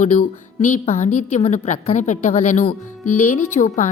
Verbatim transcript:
నీ పాండిత్యమును ప్రక్కన పెట్టవలను. లేనిచో